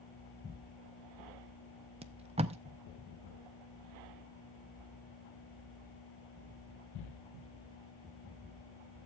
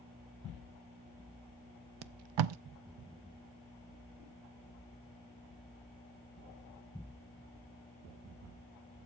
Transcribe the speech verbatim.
(no speech)